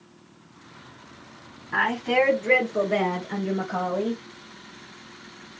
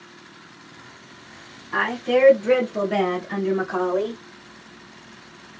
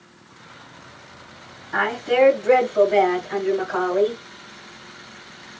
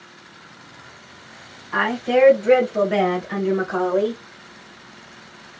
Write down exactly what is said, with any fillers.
I fared dreadful bad under Macaulay.